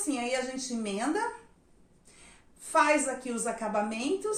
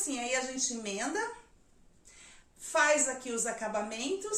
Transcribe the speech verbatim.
Assim, aí a gente emenda, faz aqui os acabamentos.